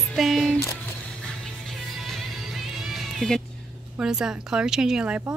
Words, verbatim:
thing. You're gonna, what is that? Color changing a light bulb?